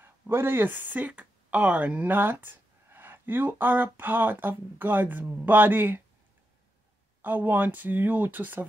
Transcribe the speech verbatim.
Whether you're sick or not, you are a part of God's body. I want you to survive.